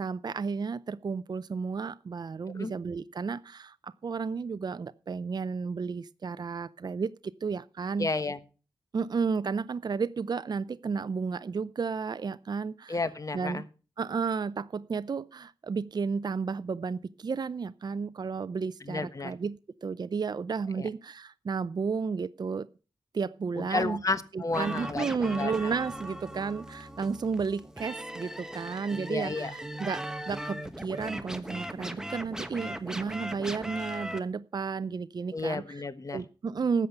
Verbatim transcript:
Sampai akhirnya terkumpul semua baru Mhm. bisa beli. Karena aku orangnya juga nggak pengen beli secara kredit gitu ya kan. Iya iya. Mhm, karena kan kredit juga nanti kena bunga juga ya kan, Iya bener, dan heeh. heeh, takutnya tuh bikin tambah beban pikiran ya kan kalau beli Bener secara bener. kredit gitu. Jadi ya udah Iya. mending nabung gitu tiap Udah bulan lunas semua, pastikan nggak mhm, tinggal. lunas gitu kan, langsung beli cash gitu kan. Jadi Iya ya iya. nggak nggak kepikiran kalau misalnya kredit kan nanti, "Ih gimana bayarnya bulan depan?" Gini-gini Iya kan. bener bener. Mhm.